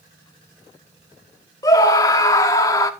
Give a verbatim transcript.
(no speech)